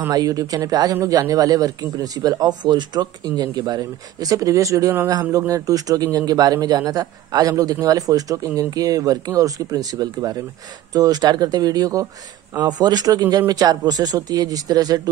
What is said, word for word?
हमारे YouTube channel पे आज हम लोग जानने वाले working principle of four stroke engine के बारे में। इससे प्रीवियस वीडियो में हम लोग ने टू स्ट्रोक इंजन के बारे में जाना था। आज हम लोग देखने वाले फोर स्ट्रोक इंजन की वर्किंग और उसके प्रिंसिपल के बारे में। तो स्टार्ट करते वीडियो को। फोर स्ट्रोक इंजन में चार प्रोसेस होती है, जिस तरह से